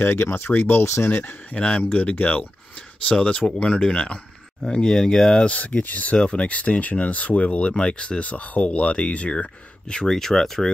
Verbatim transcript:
Okay, get my three bolts in it, and I'm good to go. So that's what we're going to do now. Again, guys, get yourself an extension and a swivel. It makes this a whole lot easier. Just reach right through.